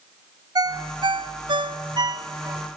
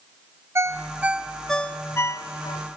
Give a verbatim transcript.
(no speech)